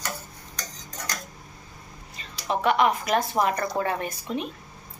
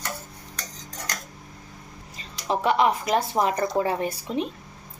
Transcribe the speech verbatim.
ఒక half glass water కూడా వేసుకుని